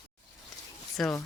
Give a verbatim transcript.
So